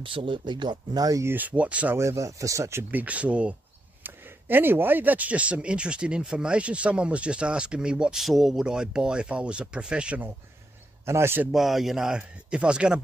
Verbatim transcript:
Absolutely got no use whatsoever for such a big saw. Anyway, that's just some interesting information. Someone was just asking me what saw would I buy if I was a professional. And I said, well, you know, if I was going to